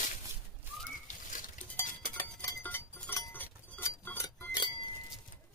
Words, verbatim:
(no speech)